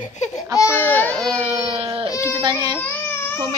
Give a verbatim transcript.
Apa uh, kita tanya komen